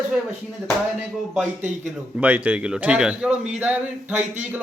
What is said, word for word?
ਸੋਏ ਮਸ਼ੀਨ ਨੇ ਦਿੱਤਾ ਇਹਨੇ ਕੋ ਬਾਈ ਤੇਈ ਕਿਲੋ ਬਾਈ ਤੇਈ ਕਿਲੋ ਠੀਕ ਹੈ ਚਲੋ ਉਮੀਦ ਆ ਵੀ ਅਠਾਈ ਤੀਹ ਕਿਲੋ